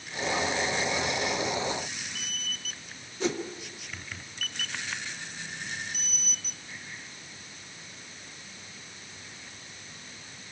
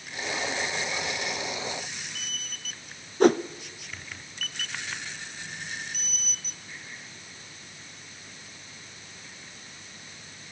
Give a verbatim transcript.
(no speech)